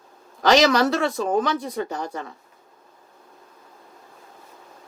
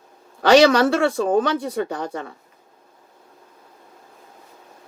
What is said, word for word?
아예 만들어서 오만 짓을 다 하잖아.